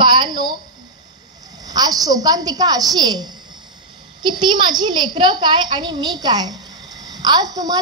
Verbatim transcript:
बाळांनो, आज शोकांतिका अशी आहे की ती माझी लेकरं काय आणि मी काय. आज तुम्हाला